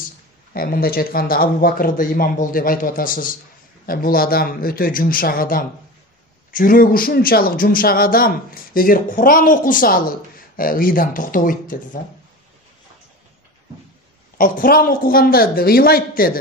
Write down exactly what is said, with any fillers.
мындайча айтканда Абу Бакырды имам бол деп айтып атасыз. Бул адам өтө жумшак адам. Жүрөгү ушунчалык жумшак адам, эгер Куран окуса ал ыйдан токтобойт деди да. Ал Куран окуганда ыйлайт деди.